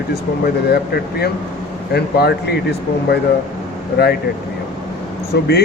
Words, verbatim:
It is formed by the left atrium and partly it is formed by the right atrium. So